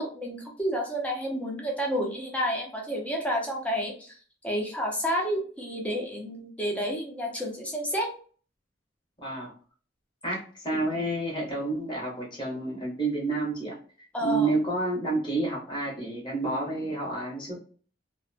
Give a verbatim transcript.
mình không thích giáo sư này hay muốn người ta đổi như thế nào thì em có thể viết vào trong cái cái khảo sát ý, thì để để đấy thì nhà trường sẽ xem xét. Wow. Khác xa với hệ thống đại học của trường ở bên Việt Nam chị ạ. Ờ. Nếu có đăng ký học ai thì gắn bó với họ suốt